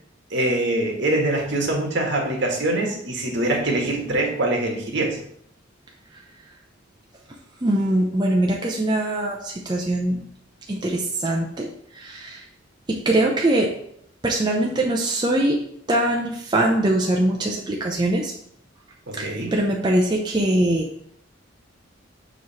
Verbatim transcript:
Eh, ¿eres de las que usa muchas aplicaciones? Y si tuvieras que elegir tres, ¿cuáles elegirías? Mm, Bueno, mira que es una situación interesante y creo que personalmente no soy tan fan de usar muchas aplicaciones, Ok. pero me parece que